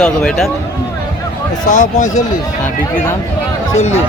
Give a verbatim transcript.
কত ভাই এটা? চাওয়া পঁয়তাল্লিশ, হ্যাঁ বিক্রি দাম চল্লিশ।